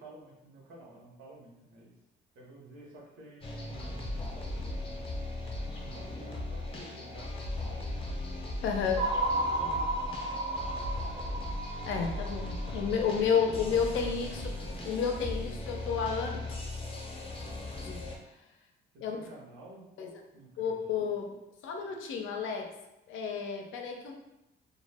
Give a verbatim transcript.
falo muito no meu canal, né? Não falo muito, mas eu vou dizer só que tem... Uhum. É, tá bom. O meu, o meu, o meu tem isso, o meu tem isso que eu tô há anos. Eu não canal. O, o, só um minutinho, Alex. É, peraí que eu